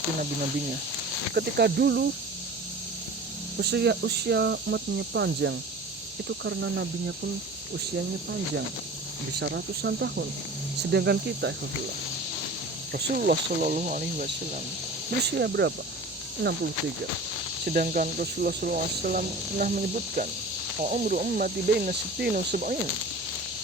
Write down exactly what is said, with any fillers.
nabi-nabinya. Ketika dulu usia usia umatnya panjang, itu karena nabinya pun usianya panjang, bisa ratusan tahun. Sedangkan kita, Rasulullah Shallallahu Alaihi Wasallam berusia berapa? enam puluh tiga. Sedangkan Rasulullah Shallallahu Alaihi Wasallam pernah menyebutkan, umru ummati baina sittina wa sab'in.